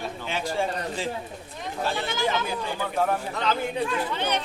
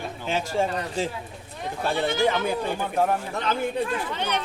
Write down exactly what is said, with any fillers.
একশো কাজে লাগে আমি একটা আমার দ্বারা আমি এটা